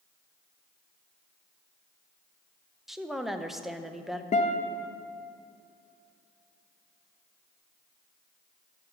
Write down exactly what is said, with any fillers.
She won't understand any better.